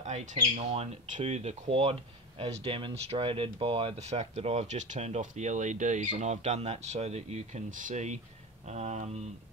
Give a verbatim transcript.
eighteen nine to the quad, as demonstrated by the fact that I've just turned off the L E Ds, and I've done that so that you can see um,